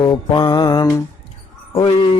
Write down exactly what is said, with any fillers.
পান ওই